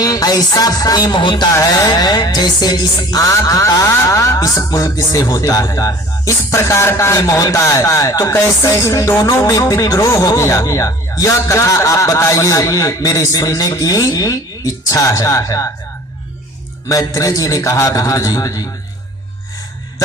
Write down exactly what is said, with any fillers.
ऐसा प्रेम होता है जैसे इस आंख का इस पुल्क से होता है, इस प्रकार प्रेम होता है। तो कैसे इन दोनों में विद्रोह हो गया, यह कथा आप बताइए, मेरे सुनने की इच्छा है। मैत्री जी ने कहा, विदुर जी